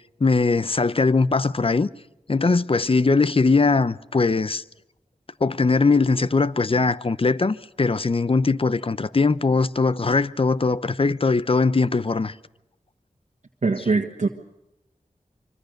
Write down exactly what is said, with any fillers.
me salté algún paso por ahí. Entonces, pues sí, yo elegiría pues obtener mi licenciatura pues ya completa, pero sin ningún tipo de contratiempos, todo correcto, todo perfecto y todo en tiempo y forma. Perfecto.